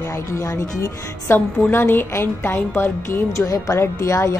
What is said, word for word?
आएगी, यानी कि संपूर्णा ने एंड टाइम पर गेम जो है पलट दिया।